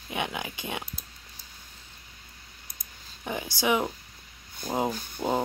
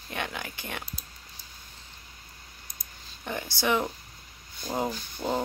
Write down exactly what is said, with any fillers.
Yeah, no, I can't. Okay, so, whoa, whoa.